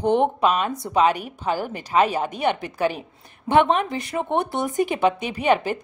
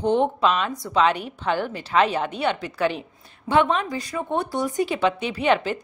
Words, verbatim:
भोग, पान, सुपारी, फल, मिठाई आदि अर्पित करें। भगवान विष्णु को तुलसी के पत्ते भी अर्पित